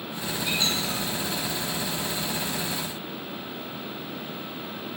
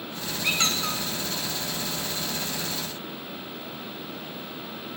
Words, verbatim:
(no speech)